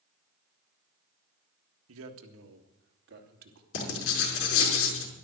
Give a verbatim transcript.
You got to know, got to close.